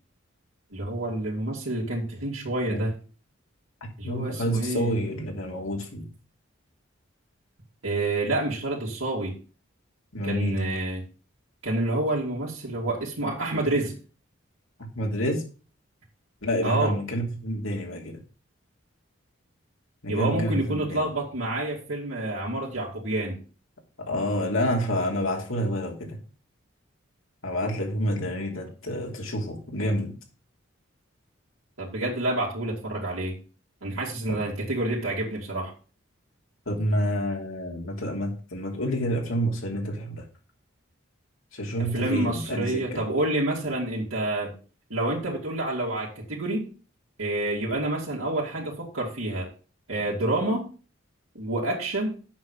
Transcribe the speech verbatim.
اللي هو الممثل اللي كان تخين شوية ده، اللي هو خالد اسمه الصاوي ايه؟ اللي كان موجود فيه. آه لا مش خالد الصاوي. من كان مين؟ آه كان اللي هو الممثل اللي هو اسمه أحمد رزق. أحمد رزق؟ لا، يبقى احنا اه بنتكلم في فيلم تاني بقى كده. احنا كده يبقى هو بنتكلم ممكن في يكون فيلم تاني. اتلخبط معايا في فيلم آه، عمارة يعقوبيان. اه لا، انا انا بعتهولك بقى لو كده. هبعت لك فيلم تاني ده ت- تشوفه جامد. طب بجد لا ابعتهولي اتفرج عليه. انا حاسس ان الكاتيجوري دي بتعجبني بصراحة. طب ما ما ت- ما, ت- ما تقول لي كده الافلام المصريه اللي انت بتحبها، عشان اشوف انت افلام فين في انهي مصرية، طب سكه. قول لي مثلا انت، لو انت بتقول لي على لو على الكاتيجوري، آه، يبقى انا مثلا اول حاجة افكر فيها آه، دراما واكشن